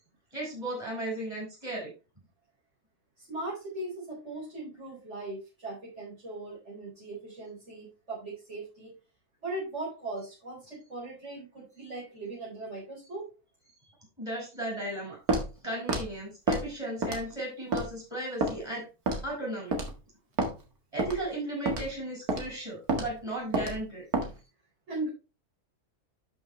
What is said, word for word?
It's both amazing and scary. Smart cities are supposed to improve life, traffic control, energy efficiency, public safety, but at what cost? Constant monitoring could feel like living under a microscope. That's the dilemma. Convenience, efficiency, and safety versus privacy and autonomy. Ethical implementation is crucial but not guaranteed. And